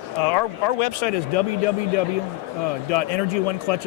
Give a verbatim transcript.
Uh, our, our website is w w w dot energy one clutches